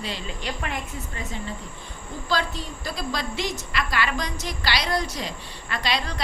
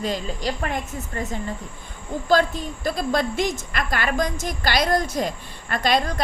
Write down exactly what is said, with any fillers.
એટલે એ પણ axis present નથી. ઉપરથી તો કે બધી જ આ કાર્બન છે કાયરલ છે, આ કાયરલ